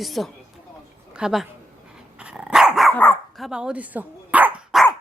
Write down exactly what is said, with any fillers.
어딨어? 가봐. 가봐. 가봐. 어딨어?